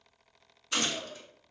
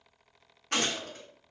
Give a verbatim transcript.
(no speech)